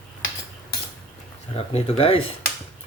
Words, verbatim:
Sarap nito guys.